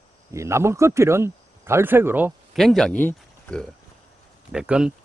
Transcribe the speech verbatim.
이 나무 껍질은 갈색으로 굉장히 그 매끈